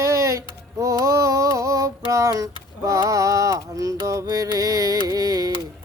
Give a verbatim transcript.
ও প্রাণ বান্ধব রে